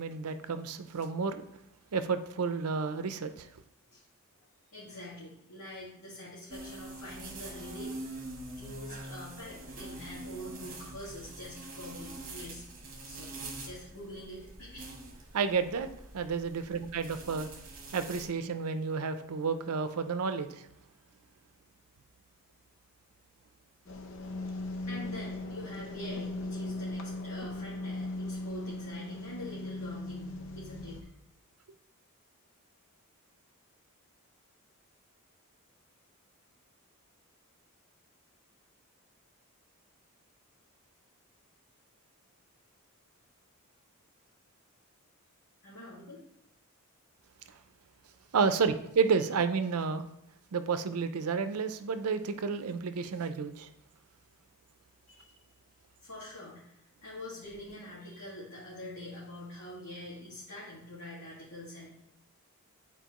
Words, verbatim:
I mean, that comes from more effortful uh, research. Exactly, like the satisfaction of finding a really used uh, fact in an old book versus just googling. Yes, sorry, just googling it. I get that. Uh, there's a different kind of uh, appreciation when you have to work uh, for the knowledge. And then you have A I, which is the next uh, frontier. It's both exciting and a little daunting, isn't it? Am I audible? Uh, sorry, it is. I mean, uh, the possibilities are endless, but the ethical implications are huge. For sure. I was reading an article the other day about how A I is starting to write articles and